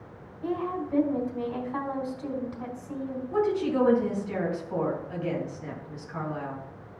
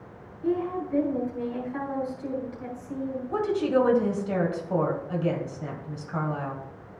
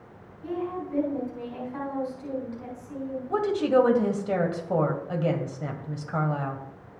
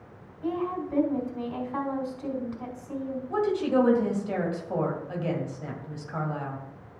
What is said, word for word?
He had been with me, a fellow student at C U. What did she go into hysterics for again? Snapped Miss Carlyle.